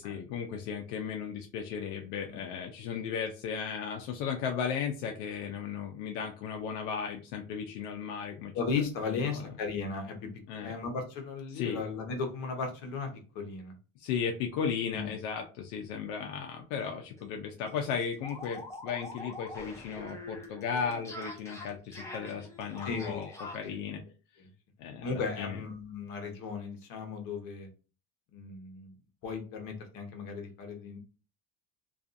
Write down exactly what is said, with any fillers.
Sì, comunque sì, anche a me non dispiacerebbe. Ehm, ci son diverse ehm, sono stato anche a Valencia che non no mi dà anche una buona vibe, sempre vicino al mare come L'ho città vista Valencia, spagnola. carina, è più pic è Eh, una Barcellona lì la sì. la vedo come una Barcellona piccolina. Sì, è piccolina, Mh. esatto, sì, sembra però ci potrebbe sta poi sai comunque vai anche lì, poi sei vicino Portogallo, sei vicino anche a altre città della Spagna un Sì, sì, po' un po' carine. sì, sì. Ehm, alla Comunque è, fine mhmm, una regione diciamo dove, mhmm, puoi permetterti anche magari di fare dei